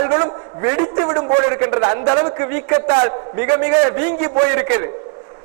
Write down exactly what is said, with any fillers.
வெடித்து விடும் போல இருக்கின்றது. அந்த அளவுக்கு வீக்கத்தால் மிக மிக வீங்கி போயிருக்கிறது.